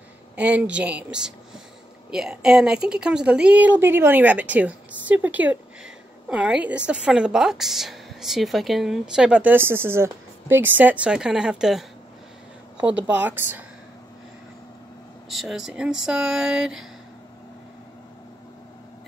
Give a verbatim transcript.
and James. Yeah, and I think it comes with a little bitty bunny rabbit too. Super cute. Alright, this is the front of the box. Let's see if I can... Sorry about this. This is a big set, so I kind of have to hold the box. Shows the inside.